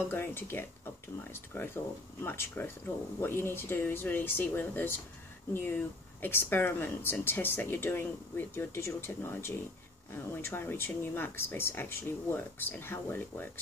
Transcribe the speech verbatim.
are going to get optimized growth or much growth at all. What you need to do is really see whether those new experiments and tests that you're doing with your digital technology uh, when trying to reach a new market space actually works, and how well it works.